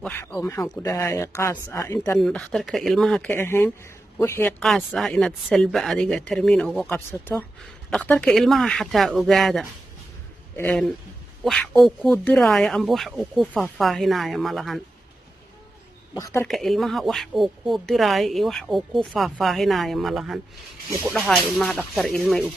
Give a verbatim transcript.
wax oo maxaan ku dhahay qaas ah intan dhakhtarka ilmaha ka ahayn wixii qaas ah inaad salba adiga termiin ugu qabsato dhakhtarka ilmaha xataa ogaada een wax oo ku diraayo amba wax oo ku faahfaahinayo malahan dhakhtarka ilmaha wax oo ku diraayo iyo wax oo ku faahfaahinayo malahan ku dhahay ilmaha dhakhtar ilmaha